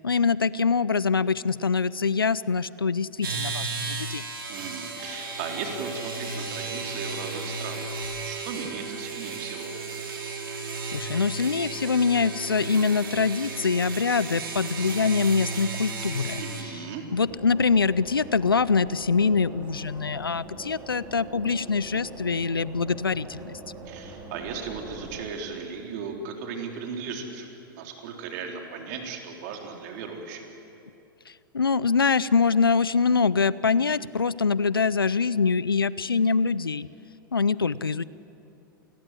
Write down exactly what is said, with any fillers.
Но именно таким образом обычно становится ясно, что действительно важно для людей. А если вот смотреть на традиции в разных странах, что меняется сильнее всего? Слушай, ну сильнее всего меняются именно традиции и обряды под влиянием местной культуры. Вот, например, где-то главное это семейные ужины, а где-то это публичные шествия или благотворительность. А если вот изучаешь религию, которой не принадлежишь, насколько реально понять, что важно для верующих? Ну, знаешь, можно очень многое понять, просто наблюдая за жизнью и общением людей, ну, а не только изучая.